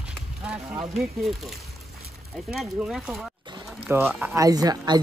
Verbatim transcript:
अभी ठीक हो इतना झूमे को। तो आज आज